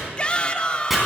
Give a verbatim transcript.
(no speech)